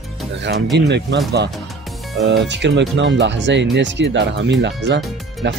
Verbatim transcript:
غمگین میکند و فکر میکنم لحظه نیست که در همین لحظه